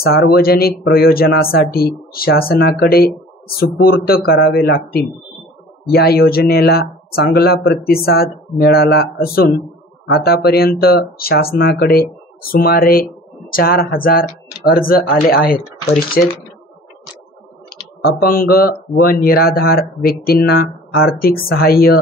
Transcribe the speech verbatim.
सार्वजनिक प्रयोजनासाठी शासनाकडे सुपूर्त करावे लागतील। या योजनेला चांगला प्रतिसाद मिळाला असून आतापर्यंत शासनाकडे सुमारे चार हजार अर्ज आले आहेत। परिच्छेद अपंग व निराधार व्यक्तींना आर्थिक सहाय्य